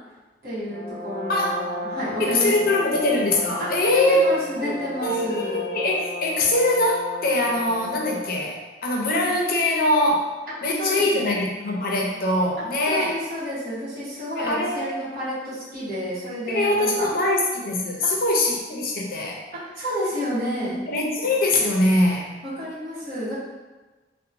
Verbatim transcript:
っていうところの、はい、わかります？エクセルからも出てるんですか？え出てます、出てます。え、え、エクセルだって、あの、なんだっけ、あの、ブラウン系の、あ、めっちゃいいじゃそうです。ないですか、あのパレット。あ、そうでね。すそうです。私すごいエクセあれルのパレット好きで、それえ、でなんか私も大好きです。すあ、ごいしっかりしてて。あ、そうですよね。めっちゃいいですよね。わかります。だ